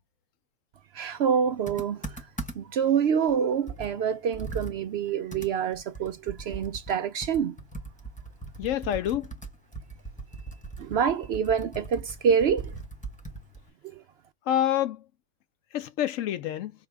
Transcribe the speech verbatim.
Oh, oh. Do you ever think maybe we are supposed to change direction? Yes, I do. Why, even if it's scary? Uh, Especially then.